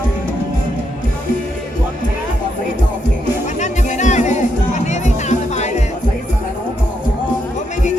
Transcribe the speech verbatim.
วันนั้นยังไม่ได้เลยวันนี้ได้ตามสบายเลย